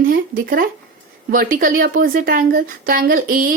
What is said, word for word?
है, दिख रहा है, वर्टिकली अपोजिट एंगल। तो एंगल ए